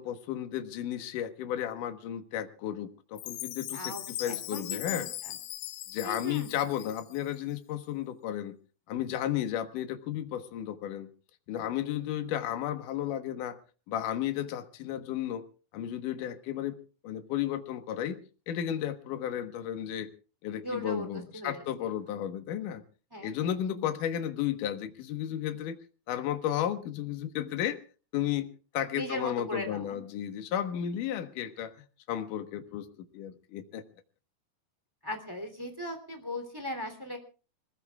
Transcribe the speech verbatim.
পছন্দের জিনিস সে একেবারে আমার জন্য ত্যাগ করুক। তখন কিন্তু একটু আও স্যাক্রিফাইস একদম করবে, ঠিক হ্যাঁ? বলেছেন। যে হুম, আমি হুম। চাবো না। আপনি একটা জিনিস পছন্দ করেন। আমি জানি যে আপনি এটা খুবই পছন্দ করেন। কিন্তু আমি যদি ওইটা আমার ভালো লাগে না বা আমি এটা চাচ্ছি না জন্য আমি যদি ওইটা একেবারে মানে পরিবর্তন করাই, এটা কিন্তু এক প্রকারের ধরেন যে এটা কি বলবো? জোর-জবরদস্তি হয়ে যাচ্ছে। স্বার্থপরতা হবে, তাই না? হ্যাঁ। এজন্য কিন্তু কথা এখানে দুই টা যে কিছু, কিছু ক্ষেত্রে তার মতো হও, কিছু, কিছু ক্ষেত্রে তুমি তাকে নিজের তোমার মতো মতো করে নাও। বানাও। জি, জি। সব মিলিয়ে আরকি একটা সম্পর্কের প্রস্তুতি আরকি। আচ্ছা, যেহেতু আপনি বলছিলেন আসলে